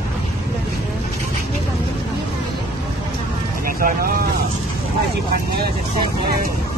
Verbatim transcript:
อย่าซอยเนาะไม่กี่พันเนอะจะเช็คเลย